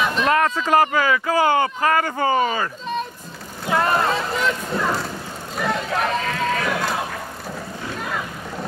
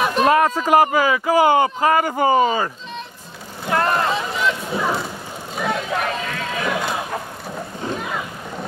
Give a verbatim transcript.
Laatste klappen, kom op, ga ervoor! Ja.